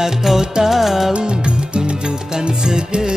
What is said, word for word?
Kau tahu, tunjukkan segera.